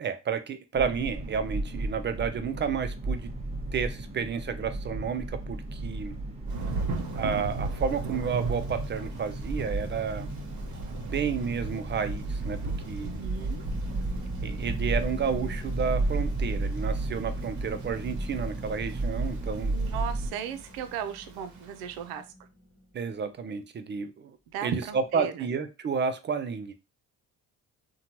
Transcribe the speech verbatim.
É, para que para mim, realmente, e na verdade eu nunca mais pude ter essa experiência gastronômica, porque a a forma como meu avô paterno fazia era bem mesmo raiz, né, porque Uhum. e ele era um gaúcho da fronteira, ele nasceu na fronteira com a Argentina, naquela região, então Nossa, é esse que é o gaúcho bom pra fazer churrasco. exatamente, ele Da ele só fronteira. fazia churrasco a lenha.